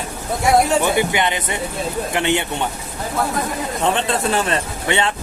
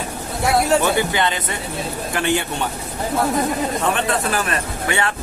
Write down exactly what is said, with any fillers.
बहुत ही प्यारे से कन्हैया कुमार, जबरदस्त नाम है भैया। आप